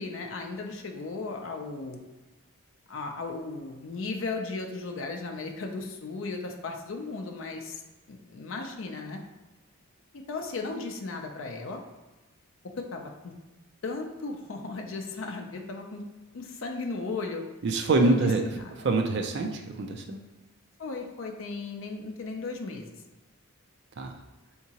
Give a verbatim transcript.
né, ainda não chegou ao a ao nível de outros lugares na América do Sul e outras partes do mundo, mas imagina, né. Então assim, eu não disse nada pra ela, porque eu estava com tanto ódio, sabe, eu estava com com sangue no olho, Isso foi eu não muito disse re nada. foi muito recente que aconteceu? Foi, foi, tem nem não tem nem dois meses. Tá.